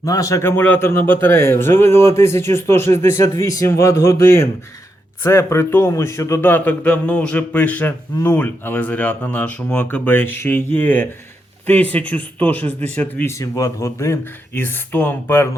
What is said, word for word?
Наша акумуляторна батарея вже видала тисячу сто шістдесят вісім ватт-годин. Це при тому, що додаток давно вже пише нуль, але заряд на нашому А К Б ще є. тисячу сто шістдесят вісім ватт-годин із сто амперного